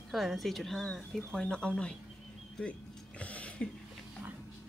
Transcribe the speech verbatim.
เท่าไหร่นะ สี่จุดห้า พี่พลอยเอาหน่อย